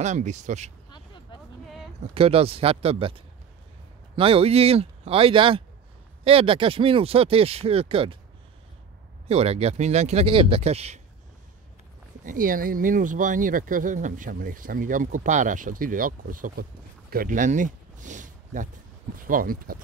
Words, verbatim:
Nem biztos. Hát többet. Okay. A köd az, hát többet. Na jó, ügyén, ajde. Érdekes, mínusz öt és köd. Jó reggelt mindenkinek, érdekes. Ilyen mínuszban annyira köd, nem sem emlékszem. Így amikor párás az idő, akkor szokott köd lenni. De hát most van, hát